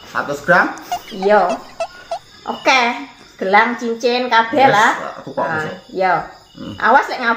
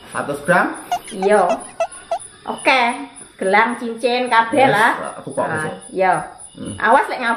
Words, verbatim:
seratus gram? Iya. Oke, gelang cincin kabeh lah. Aku kok bisa. Iya. Awas lek